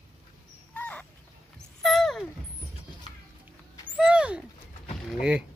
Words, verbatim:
Eh